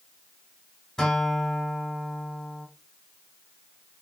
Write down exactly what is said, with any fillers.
(no speech)